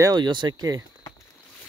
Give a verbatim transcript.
Yo sé que